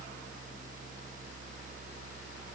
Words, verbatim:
(no speech)